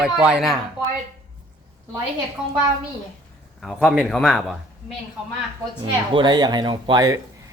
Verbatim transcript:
ปล่อยๆนะปล่อยร้อยเห็ดของบ้ามี่เอาความเม่นเขามาป่ะเม่นเขามากดแชร์ผู้ใดอยากให้น้องปล่อย